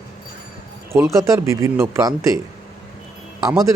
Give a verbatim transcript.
কলকাতার বিভিন্ন প্রান্তে আমাদের